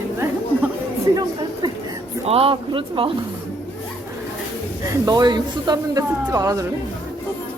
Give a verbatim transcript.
수영 갈 때. 아, 그러지 마. 너의 육수 담는 데 쓰지 말아줄래?